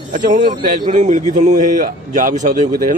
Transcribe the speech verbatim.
ਅੱਛਾ ਹੁਣ tile fitting ਮਿਲ ਗਈ ਤੁਹਾਨੂੰ, ਇਹ ਜਾ ਵੀ ਸਕਦੇ ਹੋ ਕਿਤੇ?